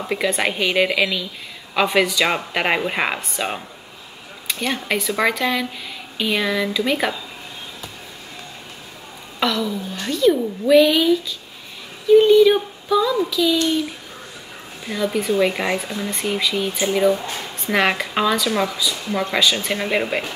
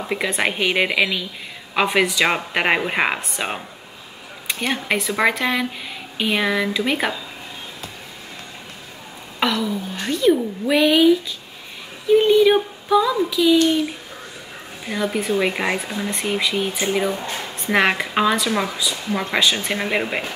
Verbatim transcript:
because I hated any office job that I would have. So yeah, I used to bartend and do makeup. Oh, are you awake? You little pumpkin. Penelope's awake, guys. I'm gonna see if she eats a little snack. I'll answer more more questions in a little bit.